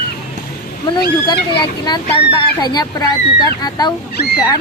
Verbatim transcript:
menunjukkan keyakinan tanpa adanya peradukan atau dugaan